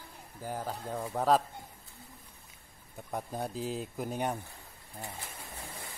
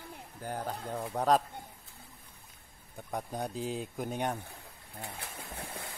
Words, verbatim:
daerah Jawa Barat, tepatnya di Kuningan. Nah,